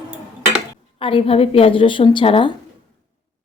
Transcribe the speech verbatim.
আর এভাবে পেঁয়াজ রসুন ছাড়া